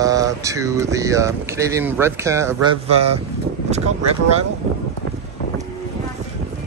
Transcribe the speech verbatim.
Uh, to the um, Canadian Rev, Rev uh, what's it called? Rev Arrival?